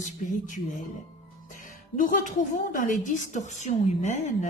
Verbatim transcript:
spirituel. Nous retrouvons dans les distorsions humaines